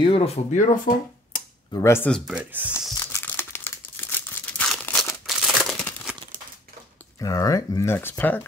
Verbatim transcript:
Beautiful, beautiful. The rest is base. All right, next pack.